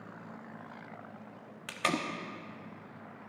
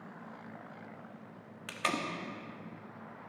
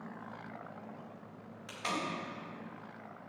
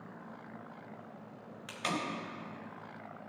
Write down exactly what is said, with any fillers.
(no speech)